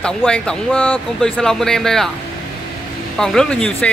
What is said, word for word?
Tổng quan tổng công ty salon bên em đây ạ. Còn rất là nhiều xe